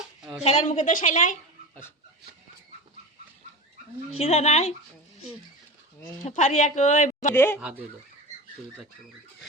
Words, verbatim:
শালার মুখে তো শালাই সিধা নাই ফারিয়া কই দে হাত দে তো শুরু থাকতে